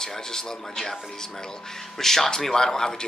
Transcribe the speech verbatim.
I just love my Japanese metal, which shocks me why I don't have a